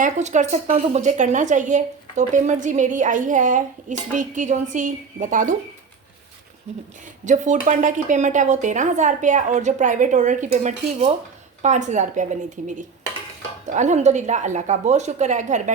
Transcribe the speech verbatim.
मैं कुछ कर सकता हूँ तो मुझे करना चाहिए। तो पेमेंट जी मेरी आई है इस वीक की, जोन सी बता दूँ, जो फूड पांडा की पेमेंट है वो तेरह हज़ार रुपया और जो प्राइवेट ऑर्डर की पेमेंट थी वो पाँच हज़ार रुपया बनी थी मेरी। तो अल्हम्दुलिल्लाह, अल्लाह का बहुत शुक्र है। घर